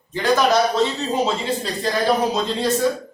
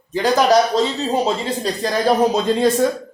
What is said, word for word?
ਜਿਹੜਾ ਤੁਹਾਡਾ ਕੋਈ ਵੀ ਹੋਮੋਜੀਨਸ ਮਿਕਸਚਰ ਹੈ ਜਾਂ ਹੋਮੋਜੀਨਸ